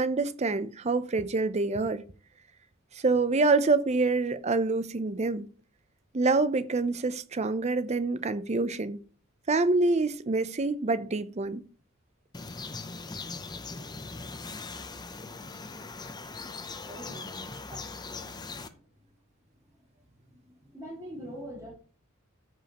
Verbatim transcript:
understand how fragile they are. So we also fear uh, losing them. Love becomes stronger than confusion. Family is messy but deep one. When we grow older,